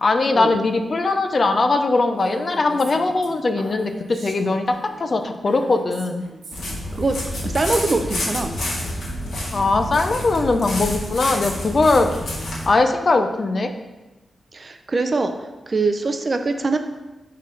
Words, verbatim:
아니, 나는 미리 불려놓질 않아가지고 그런가. 옛날에 한번 해먹어본 적이 있는데 그때 되게 면이 딱딱해서 다 버렸거든. 그거 삶아서 넣어도 괜찮아. 아, 삶아서 넣는 방법이 있구나. 내가 그걸 아예 생각을 못했네. 그래서 그 소스가 끓잖아?